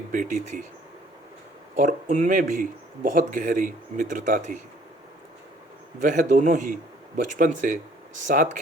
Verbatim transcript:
बेटी थी और उनमें भी बहुत गहरी मित्रता थी। वह दोनों ही बचपन से साथ